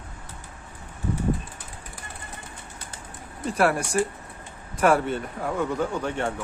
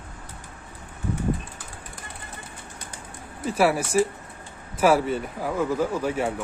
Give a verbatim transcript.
Bir tanesi terbiyeli. Ha, o da o da geldi.